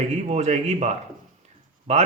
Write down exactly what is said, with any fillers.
वो हो जाएगी बार। बार